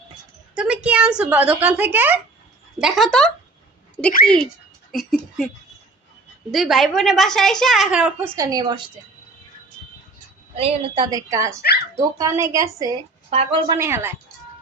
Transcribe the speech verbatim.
তুমি কি আনছো দোকান থেকে? দেখো তো দেখি। দুই ভাই বোনে বাসায় এসে এখন আবার ফুচকা নিয়ে বসছে। এই হলো তাদের কাজ, দোকানে গেছে পাগল বানিয়ে হেলায়।